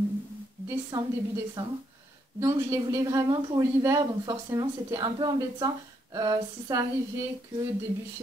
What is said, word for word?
décembre, début décembre. Donc je les voulais vraiment pour l'hiver, donc forcément c'était un peu embêtant euh, si ça arrivait que début février.